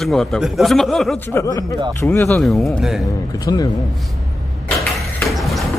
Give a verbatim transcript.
것 같다고. 오십만 원으로 줄여달라고. 좋은 회사네요. 네. 어, 괜찮네요.